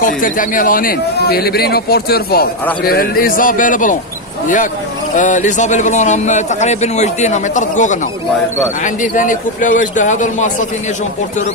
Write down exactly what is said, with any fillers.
كوكتيل تاع ميلانين، فيه البرينو بورتور فول، فيه الإيزابيل بلون ياك. آه ليزابيل بلون راهم تقريبا واجدين، راهم يطردقوا غنا. عندي ثاني كوبلا واجده، هذا المارساتيني جون بورتور